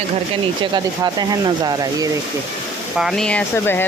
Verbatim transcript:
घर के नीचे का दिखाते हैं नज़ारा। ये देखिए पानी ऐसे बह